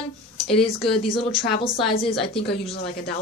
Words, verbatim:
It is good. These little travel sizes I think are usually like a dollar